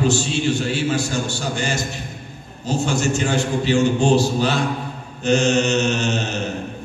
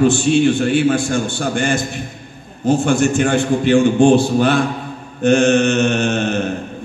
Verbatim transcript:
patrocínios aí, Marcelo, Sabesp, vamos fazer tirar o escorpião do bolso lá. Uh...